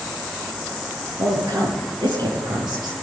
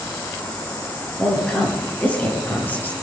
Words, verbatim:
Oh, come, this ain't promises.